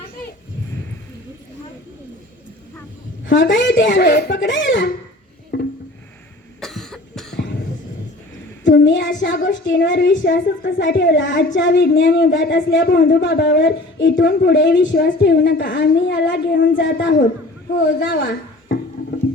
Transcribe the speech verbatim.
हा काय येते आहे पकडायला. तुम्ही अशा गोष्टींवर विश्वासच कसा ठेवला. आजच्या विज्ञान युगात असल्या भोंदू बाबावर इथून पुढे विश्वास ठेवू नका. आम्ही याला घेऊन जात आहोत. हो जावा.